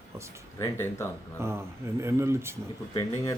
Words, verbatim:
First rent ఎంత అంటున్నారు? ఎన్ని నెలలు ఇచ్చింది? ఇప్పుడు పెండింగ్